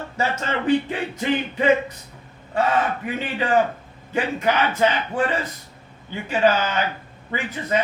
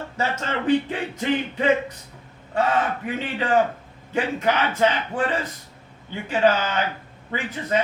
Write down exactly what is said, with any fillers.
That's our Week eighteen picks. Uh, if you need to get in contact with us, you can uh, reach us at